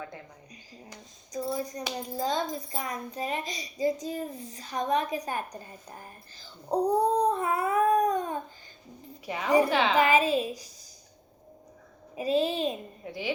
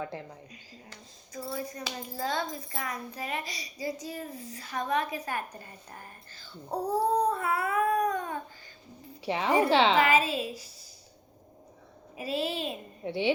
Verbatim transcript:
What am I? तो इसका मतलब इसका आंसर है जो चीज हवा के साथ रहता है। ओह हाँ, क्या होगा? बारिश, रेन। रेन